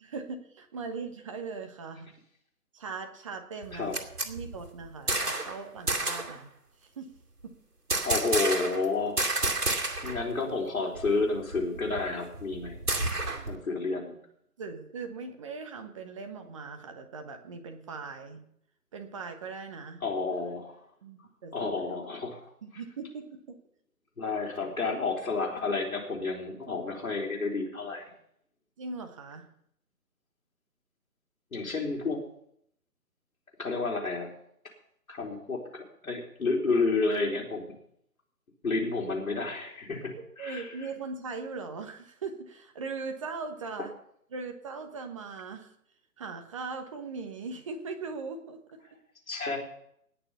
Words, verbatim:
มารีดได้เลยค่ะ ชาร์จ ชาร์จเต็มคแล้รัว บ ไม่มีลดน่ะค่ะ เข้าต่างชาติอะ โอ้โฮ งั้นก็ผมขอซื้อหนังสือก็ได้ครับ มีไหม? หนังสือเรียน สือ คือไม่ ไม่ได้ทำเป็นเล่มออกมาค่ะ แต่จะแบบมีเป็นไฟล์ เป็นไฟล์ก็ได้นะ อ๋อ อืม เดี๋ยวอ๋อ ส่งไปให้ ได้ครับ การออกสระอะไรเนี่ย ผมยังออกไม่ค่อยได้ดีเท่าไร จริงเหรอคะ? อย่างเช่น พวก เขาเรียกว่าอะไรอะ คำพวก ก เอ๊ย ฤ ฤๅ อะไรอย่างเงี้ย ผม ลิ้นผมมันไม่ได้ อุ๊ย มีคนใช้อยู่เหรอ? ฤๅ เจ้าจะ ฤๅ เจ้าจะมาหาข้าวพรุ่งนี้ ไม่รู้ ใช่